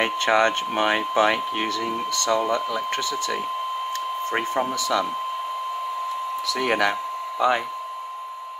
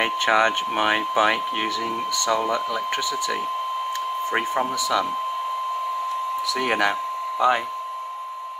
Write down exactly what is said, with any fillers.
I charge my bike using solar electricity, free from the sun. See you now. Bye.